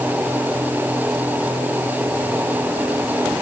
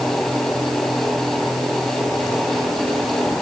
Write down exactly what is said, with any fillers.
(no speech)